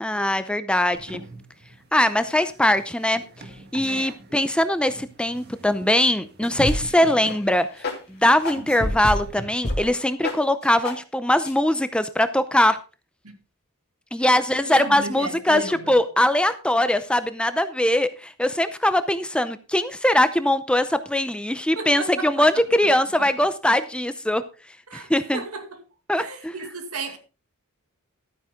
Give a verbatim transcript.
Ah, é verdade. Ah, mas faz parte, né? E pensando nesse tempo também, não sei se você lembra, dava o intervalo também, eles sempre colocavam, tipo, umas músicas pra tocar. E às vezes eram umas músicas, tipo, aleatórias, sabe? Nada a ver. Eu sempre ficava pensando, quem será que montou essa playlist e pensa que um monte de criança vai gostar disso? Isso sempre...